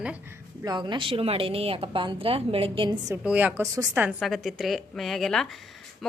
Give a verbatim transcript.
ಬ್ಲಾಗ್ನ ಶುರು ಮಾಡೀನಿ. ಯಾಕಪ್ಪ ಅಂದ್ರೆ ಬೆಳಗ್ಗಿನ ಸುಟ್ಟು ಯಾಕೋ ಸುಸ್ತು ಅನ್ಸಾಕತ್ತಿತ್ತು ರೀ ಮೈಯಾಗೆಲ್ಲ.